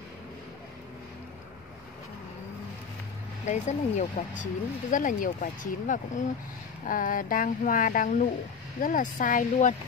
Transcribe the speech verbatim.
Đây rất là nhiều quả chín, rất là nhiều quả chín và cũng à, đang hoa, đang nụ, rất là sai luôn.